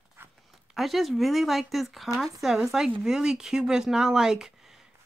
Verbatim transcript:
I just really like this concept. It's like really cute, but it's not like